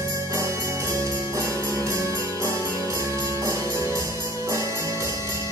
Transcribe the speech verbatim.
(no speech)